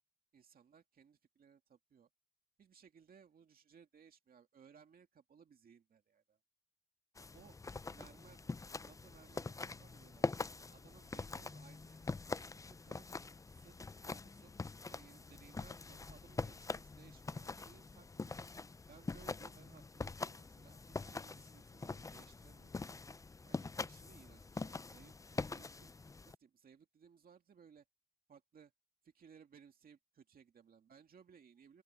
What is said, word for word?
İnsanlar kendi fikirlerine tapıyor. Hiçbir şekilde bu düşünceleri değişmiyor abi. Öğrenmeye kapalı bir zihinler yani abi. O mermer, adamda mermer kullanmıyorlar. Adamın zihninin aynı. Sırf sırf yeni deneyimler olması adamın düşüncesi değişmiyor. Bu insan ben böyle ben hakkında aşırı iğrenç. Zayıflık dediğimiz vardı ya böyle farklı fikirleri benimseyip kötüye gidebilen. Bence o bile iğneyebilir.